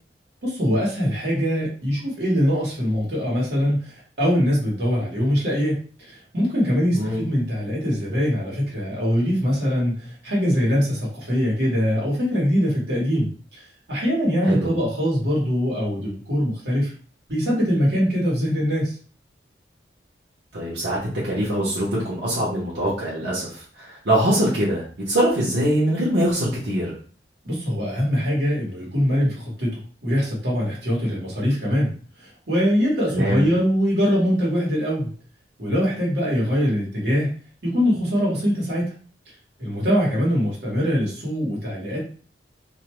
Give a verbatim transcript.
بُص، هو أسهل حاجة يشوف إيه اللي ناقص في المنطقة مثلًا أو الناس بتدوّر عليه ومش لاقياه. ممكن كمان إمم. يستفيد من تعليقات الزباين على فكرة أو يضيف مثلًا حاجة زي لمسة ثقافية كده أو فكرة جديدة في التقديم. أحيانًا يعني حلو. طبق خاص برضه أو ديكور مختلف بيثبّت المكان كده في ذهن الناس. طيب ساعات التكاليف أو الظروف بتكون أصعب من المتوقع للأسف. لو حصل كده يتصرف إزاي من غير ما يخسر كتير؟ بُص، هو أهم حاجة إنه يكون مرن في خطته ويحسب طبعًا احتياطي للمصاريف كمان. ويبدأ تمام. صغير ويجرب منتج واحد الأول، ولو احتاج بقى يغير الاتجاه يكون الخسارة بسيطة ساعتها. المتابعة كمان المستمرة للسوق وتعليقات